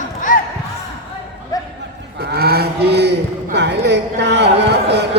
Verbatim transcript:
มาที่หมายเลขเก้าแล้วเปิด